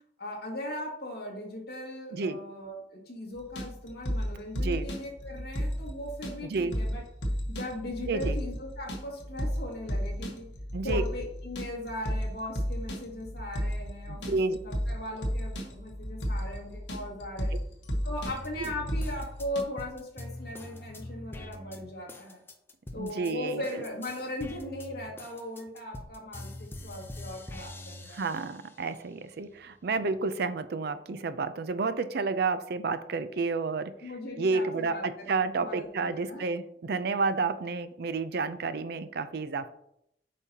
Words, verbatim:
अ, अगर आप डिजिटल जी। अ, चीज़ों का इस्तेमाल मनोरंजन के जी। लिए कर रहे हैं, तो वो फिर भी ठीक जी। है, बट जब जी, डिजिटल जी। चीज़ों से आपको स्ट्रेस होने लगे क्योंकि फ़ोन पे जी। ईमेल्स आ रहे हैं, बॉस के मैसेजेस आ रहे हैं, ऑफ़िस जी। दफ़्तर वालों के मैसेजेस आ रहे हैं, उनके कॉल्स आ रहे हैं, जी। तो अपने जी। आप ही आपको थोड़ा-सा स्ट्रेस लेवल, टेंशन वग़ैरह बढ़ जाता है। तो वो फिर जी। मनोरंजन नहीं रहता, वो उल्टा आपका मानसिक स्वास्थ्य और खराब कर जाता है। हाँ, ऐसे ही ऐसे ही। मैं बिल्कुल सहमत हूँ आपकी सब बातों से, बहुत अच्छा लगा आपसे बात करके और मुझे भी ये एक आपसे बड़ा बात अच्छा करके बहुत टॉपिक था, अच्छा लगा। जिसपे धन्यवाद आपने मेरी जानकारी में काफ़ी इज़ाफ़ा